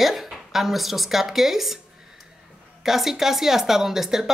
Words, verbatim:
a nuestros cupcakes casi casi hasta donde esté el papel.